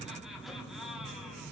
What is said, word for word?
(no speech)